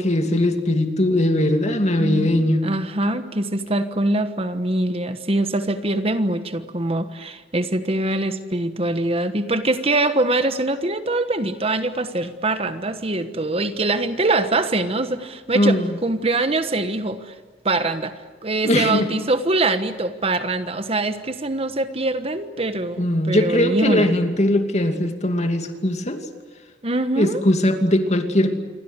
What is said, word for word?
que es el espíritu de verdad navideño. Ajá, que es estar con la familia, sí, o sea, se pierde mucho como ese tema de la espiritualidad. Y porque es que, pues madre, si uno tiene todo el bendito año para hacer parrandas y de todo, y que la gente las hace, ¿no? O sea, de hecho, Mm. cumplió años el hijo, parranda. Eh, se bautizó fulanito, parranda. O sea, es que se no se pierden, pero, Mm, Yo pero creo ni que la una. gente lo que hace es tomar excusas, Ujú. excusa de cualquier